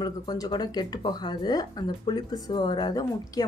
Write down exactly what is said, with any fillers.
உங்களுக்கு கொஞ்சம் கூட கெட்டு போகாது, அந்த புளிப்பு சுவை வராது. முக்கியம்